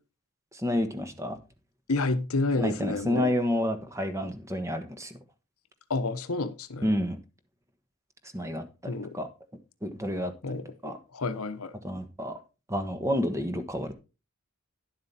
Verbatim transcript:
砂湯行きました？いや、行ってない砂湯行ってない。ですね。砂湯もなんか海岸沿いにあるんですよ。ああ、そうなんですね。うん。砂湯があったりとか、鳥があったりとか、はいはいはい。あとなんか、あの、温度で色変わる